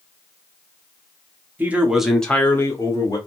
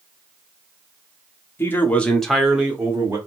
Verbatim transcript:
Peter was entirely overwhelmed.